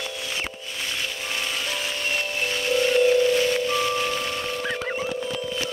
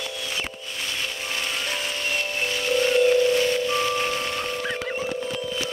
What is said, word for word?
(no speech)